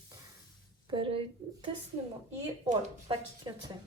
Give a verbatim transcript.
Перетиснемо і о, так і оце.